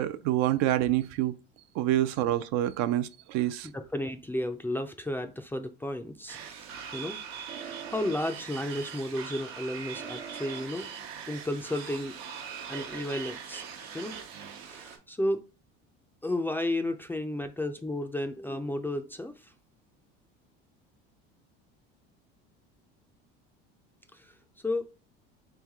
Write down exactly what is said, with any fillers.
Do you want to add any few views or also comments, please? Definitely, I would love to add the further points. You know, how large language models, you know, L L Ms are trained, you know, in consulting and evaluates, you know. So, uh, why, you know, training matters more than a model itself? So,